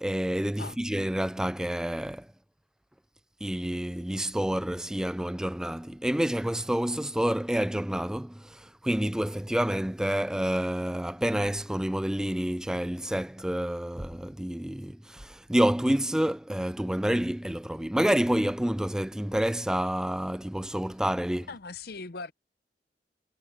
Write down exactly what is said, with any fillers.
ed è difficile in realtà che i- gli store siano aggiornati. E invece questo, questo store è aggiornato, quindi tu effettivamente eh, appena escono i modellini, cioè il set eh, di, di Hot Wheels, eh, tu puoi andare lì e lo trovi. Magari poi appunto se ti interessa ti posso portare lì. Ah, sì, guarda.